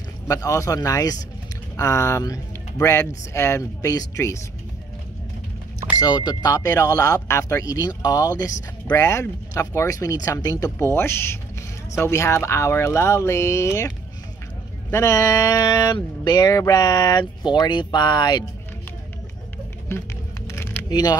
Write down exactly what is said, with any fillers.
but also nice um, breads and pastries. So to top it all up, after eating all this bread, of course we need something to push. So we have our lovely ta-da, Bear Brand fortified. You know